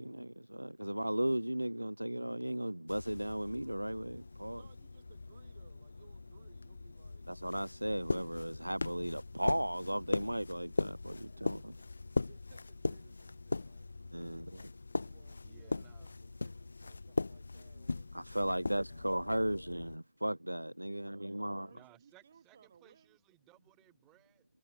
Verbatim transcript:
Because if I lose, you niggas gonna take it all. You ain't gonna bust it down with me the right way. Oh. No, you just agree though. Like you'll agree. You'll be like. That's what I said. Whoever is happily the balls off their mic like that. Yeah, nah. I feel like that's coercion. Fuck that, nigga. Yeah, nah, sec second place usually double their bread.